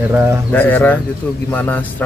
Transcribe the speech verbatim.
daerah daerah itu gimana